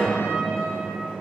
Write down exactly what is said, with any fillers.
(no speech)